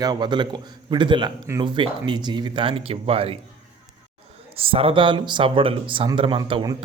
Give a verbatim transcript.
వదలకు, విడుదల నువ్వే నీ జీవితానికి ఇవ్వాలి. సరదాలు సవ్వడలు సంద్రమంతా ఉంటాయి.